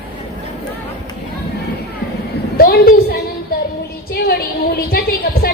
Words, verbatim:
दोन दिवसानंतर मुलीचे वडील मुलीच्या चेकअपसाठी